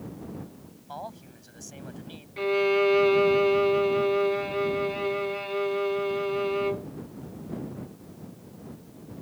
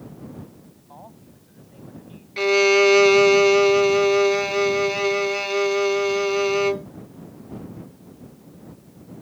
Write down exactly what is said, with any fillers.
All humans are the same underneath.